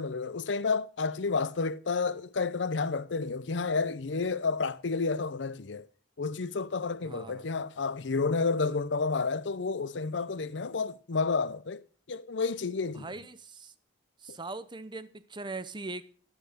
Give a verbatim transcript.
उस टाइम पे आप एक्चुअली वास्तविकता का इतना ध्यान रखते नहीं हो कि हाँ यार ये प्रैक्टिकली ऐसा होना चाहिए। उस चीज से उतना फर्क नहीं पड़ता कि हाँ हाँ आप हीरो ने अगर दस घंटों का मारा है तो वो उस टाइम पे आपको देखने में बहुत मजा आ रहा होता है कि वही चाहिए चीज। भाई स- साउथ इंडियन पिक्चर है ऐसी एक